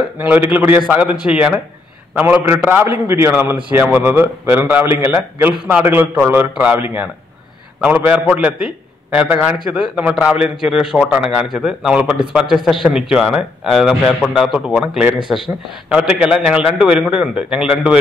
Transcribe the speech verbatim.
നിങ്ങൾ ഒരിക്കൽ കൂടി സ്വാഗതം ചെയ്യാണ്. നമ്മളിപ്പോൾ ഒരു ട്രാവലിംഗ് വീഡിയോ ആണ് നമ്മൾ ചെയ്യാൻ പോകുന്നത്. വെറും ട്രാവലിംഗ് അല്ല, ഗൾഫ് നാടുകളിലുള്ള ഒരു ട്രാവലിംഗ് ആണ്. നമ്മളിപ്പോൾ എയർപോർട്ടിലെത്തി. നേരത്തെ കാണിച്ചത് നമ്മൾ ട്രാവൽ ചെയ്യുന്ന ചെറിയൊരു ഷോട്ടാണ് കാണിച്ചത്. നമ്മളിപ്പോൾ ഡിസ്പാച്ചേഴ്സ് സെഷൻ നിൽക്കുവാണ്. നമുക്ക് എയർപോർട്ടിൻ്റെ അകത്തോട്ട് പോകണം, ക്ലിയറിംഗ് സെഷൻ. ഒറ്റയ്ക്കല്ല, ഞങ്ങൾ രണ്ടുപേരും കൂടി ഉണ്ട്. ഞങ്ങൾ രണ്ടുപേരും